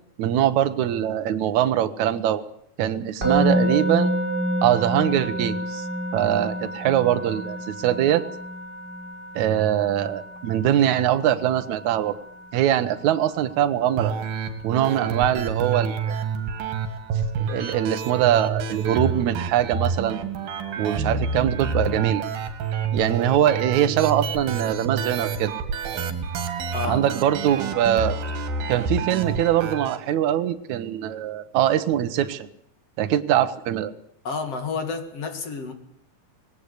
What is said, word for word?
من نوع برضو المغامرة والكلام ده. كان اسمها تقريبا اه ذا هانجر جيمز، فكانت حلوة برضو السلسلة ديت. آه، من ضمن يعني افضل افلام انا سمعتها برضو. هي يعني افلام اصلا اللي فيها مغامرة ونوع من انواع اللي هو اللي اسمه ده الهروب من حاجة مثلا ومش عارف الكلام ده كله، بتبقى جميلة. يعني ما هو هي شبه اصلا ذا ماز رينر كده. اه عندك برضو آه، كان في فيلم كده برضو مع- حلو قوي، كان اه آه، اسمه انسبشن. اكيد تعرف الفيلم ده. اه ما هو ده نفس